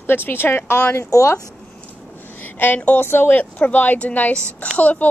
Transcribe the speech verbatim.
lets me turn it on and off. And also it provides a nice colorful